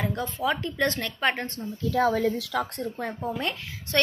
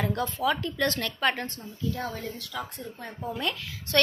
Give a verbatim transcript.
பாருங்க forty plus neck patterns நம்ம கிட்ட available stocks இருக்கும் எப்பவுமே. So